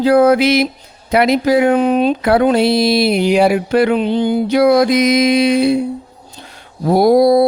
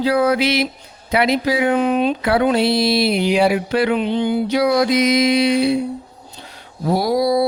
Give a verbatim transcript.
ஜோதி தனிப்பெரும் கருணை அருட்பெரும் ஜோதி ஓ